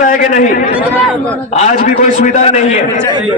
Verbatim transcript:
है कि नहीं? आज भी कोई सुविधा नहीं है।